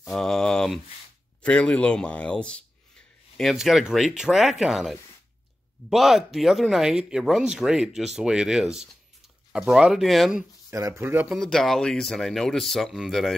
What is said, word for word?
um, fairly low miles, and it's got a great track on it. But the other night, it runs great just the way it is. I brought it in, and I put it up on the dollies, and I noticed something that I